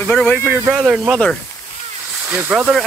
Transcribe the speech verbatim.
You better wait for your brother and mother. Your brother